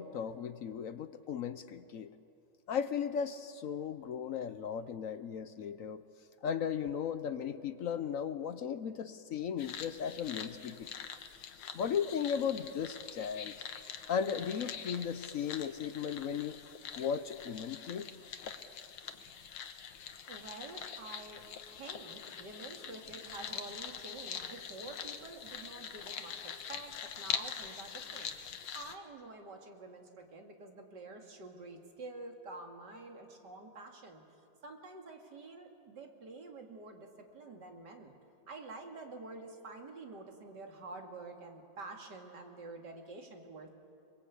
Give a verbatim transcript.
talk with you about the women's cricket. I feel it has so grown a lot in the years later, and uh, you know the many people are now watching it with the same interest as the men's cricket. What do you think about this change? And uh, do you feel the same excitement when you watch women play? Well, I think women's cricket has already changed. Before, people did not give it much respect, but now things are different. I enjoy watching women's cricket because the players show great skill, calm mind, and strong passion. Sometimes I feel they play with more discipline than men. I like that the world is finally noticing their hard work and passion and their dedication towards